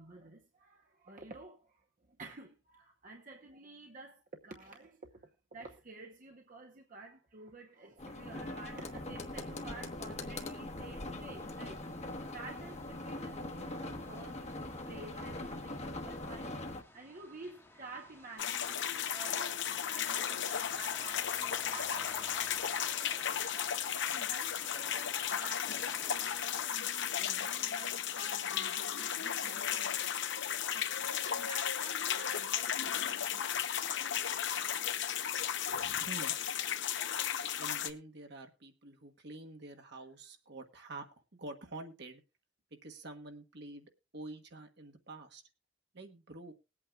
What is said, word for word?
remember this. Uh, you know, and certainly the scars that scares you because you can't prove it. It's real, and at the same time you can't confidently say it today, right? That is between this ocean of what you don't say and something people find. And you know, we start imagining uh, and then because our brain continues to do everything from imagining things more and more. And that is when we start imagining Hmm. And then there are people who claim their house got ha- got haunted because someone played Ouija in the past. Like, bro,